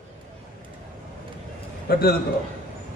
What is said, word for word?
பெற்றிருக்கிறோம்.